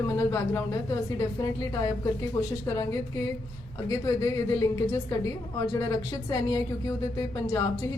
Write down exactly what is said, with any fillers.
criminal background है तो ਅਸੀਂ डेफिनेटली टाई अप करके कोशिश करांगे कि ਅੱਗੇ ਤੋਂ ਇਹਦੇ ਇਹਦੇ ਲਿੰਕੇजेस ਕੱਢੀਏ और ਜਿਹੜਾ रक्षित सैनी है क्योंकि ਉਹਦੇ ਤੇ ਪੰਜਾਬ 'ਚ ਹੀ